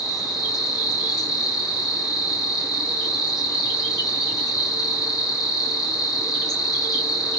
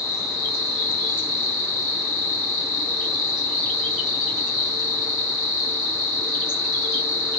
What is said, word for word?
(no speech)